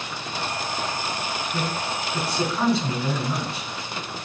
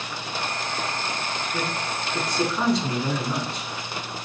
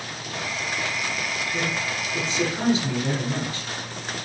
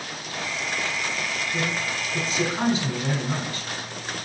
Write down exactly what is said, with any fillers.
Yeah, it's uh, kind to me very much.